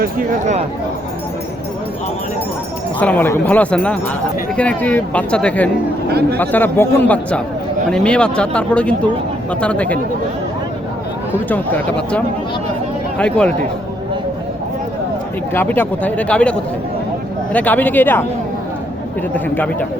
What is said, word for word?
আসসালামু আলাইকুম, ভালো আছেন না? এখানে একটি বাচ্চা দেখেন, বাচ্চারা বকন বাচ্চা, মানে মেয়ে বাচ্চা, তারপরে কিন্তু বাচ্চারা দেখেন খুবই চমৎকার একটা বাচ্চা, হাই কোয়ালিটির। এই গাবিটা কোথায়? এটা গাবিটা কোথায়? এটা গাবিটা কি? এটা এটা দেখেন গাবিটা।